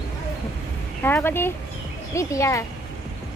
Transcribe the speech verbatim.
Chào con đi. Đi tía.